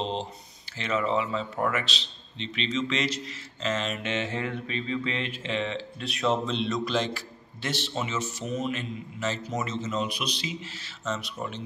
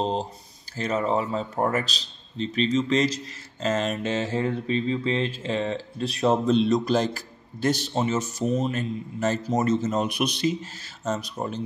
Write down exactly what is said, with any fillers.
So here are all my products, the preview page, and uh, here is the preview page. Uh, this shop will look like this on your phone in night mode. You can also see I'm scrolling